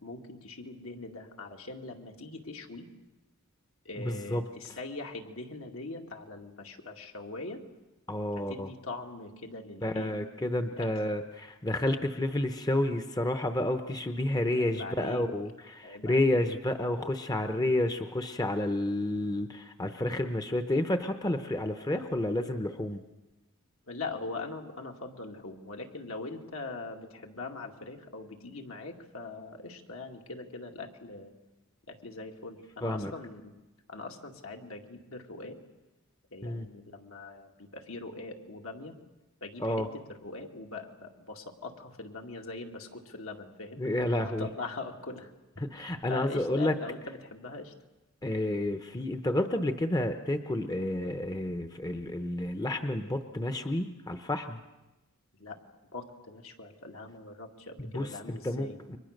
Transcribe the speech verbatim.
ممكن تشيل الدهن ده علشان لما تيجي تشوي، آه، بالظبط. تسيح الدهنة ديت على المشو... الشواية، فتدي اه، طعم كده للايه، ده كده انت للأكل. دخلت في ليفل الشوي الصراحة بقى، وتشوي بيها عيب ريش بقى عليك، عيب وريش عليك. بقى، وخش على الريش، وخش على ال... على الفراخ المشوية. ده ينفع يتحط على فري... على فراخ ولا لازم لحوم؟ لا، هو انا انا افضل لحوم، ولكن لو انت بتحبها مع الفراخ او بتيجي معاك فقشطة يعني، كده كده الاكل، الاكل زي الفل. انا فاهمك. اصلا انا اصلا ساعات بجيب الرقاق، مم. يعني لما بيبقى فيه رقاق وبامية، بجيب اه، حتة الرقاق وبسقطها في البامية زي البسكوت في اللبن، فاهم؟ يا لهوي. واطلعها واكلها. انا عاوز فقشطة اقول يعني، لو لك، انت بتحبها قشطة. آه، في انت جربت قبل كده تاكل آه، آه، ال- ال- اللحم البط مشوي على الفحم؟ لا، بط مشوي على الفلاحة ما جربتش قبل كده، ده بص، عامل انت ازاي؟ ممكن